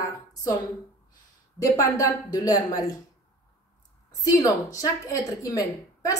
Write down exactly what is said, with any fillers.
sont dépendantes de leur mari. Sinon, chaque être humain,